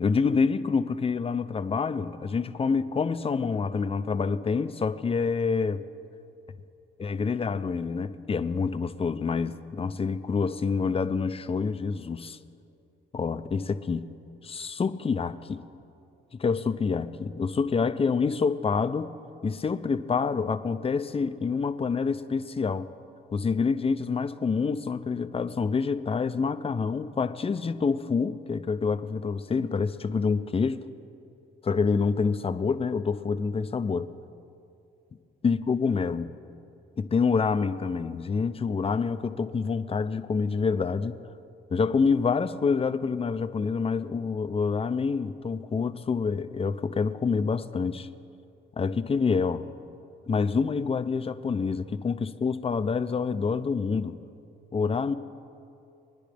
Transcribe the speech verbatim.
Eu digo dele cru, porque lá no trabalho, a gente come, come salmão lá também. Lá no trabalho tem, só que é, é grelhado ele, né? E é muito gostoso, mas, nossa, ele cru assim, molhado no shoyu, Jesus. Ó, esse aqui, sukiyaki. O que que é o sukiyaki? O sukiyaki é um ensopado e seu preparo acontece em uma panela especial. Os ingredientes mais comuns são acreditados são vegetais, macarrão, fatias de tofu, que é aquilo lá que eu falei para você, ele parece tipo de um queijo, só que ele não tem sabor, né? O tofu ele não tem sabor. E cogumelo. E tem o ramen também. Gente, o ramen é o que eu tô com vontade de comer de verdade. Eu já comi várias coisas já da culinária japonesa, mas o, o ramen tonkotsu é, é o que eu quero comer bastante. Aí o que que ele é, ó? Mais uma iguaria japonesa que conquistou os paladares ao redor do mundo. O ramen